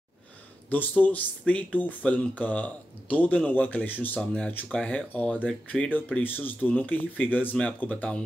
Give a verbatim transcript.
दोस्तों स्त्री to film का दो दिनों का कलेक्शन सामने आ चुका है और द ट्रेड और प्रोड्यूसर्स दोनों के ही फिगर्स मैं आपको बताऊंगा।